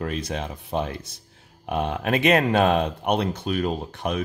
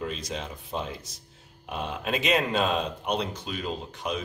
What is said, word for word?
degrees out of phase. Uh, and again, uh, I'll include all the code